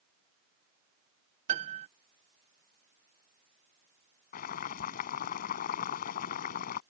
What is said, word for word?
(no speech)